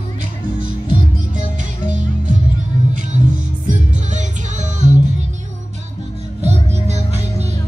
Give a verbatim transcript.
(no speech)